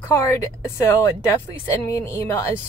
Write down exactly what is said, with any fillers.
card, so definitely send me an email as